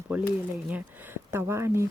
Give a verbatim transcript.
โพลีอะไรอย่างเงี้ยแต่ว่าอันนี้